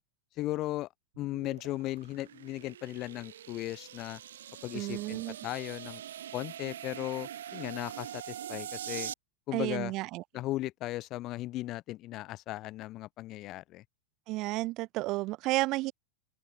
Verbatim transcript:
Siguro, hmm, medyo may hina binigyan pa nila ng twist na papag-isipin pa Hmm. tayo ng konti, pero yun nga nakaka-satisfy kasi Ayun kumbaga nga, eh. nahuli tayo sa mga hindi natin inaasahan na mga pangyayari. Ayan, totoo ma kaya mahi